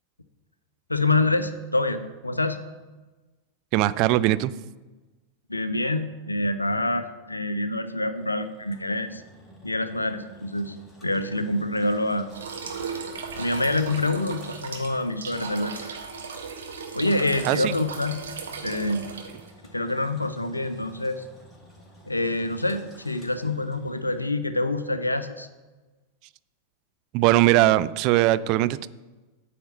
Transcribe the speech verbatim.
Entonces, ¿qué más, Andrés? ¿Todo bien? ¿Cómo estás? ¿Qué más, Carlos? ¿Vienes tú? Bien, bien. Eh, acá eh, viendo a ver si voy a comprar algo porque mi novia es Día de las Madres. Entonces, voy a ver si le compro un regalo a, a mi novia de por ser uno, uno a mi suegra, obviamente. Oye, eh, Ah, te iba a sí. preguntar, eh, creo que no nos conocemos bien, entonces, eh, no sé, si quizás me cuentas un poquito de ti, qué te gusta, qué haces. Bueno, mira, so- actualmente estoy